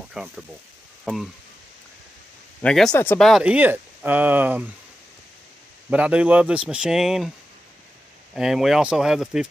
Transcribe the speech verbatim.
comfortable. Um, and I guess that's about it. Um, but I do love this machine. And we also have the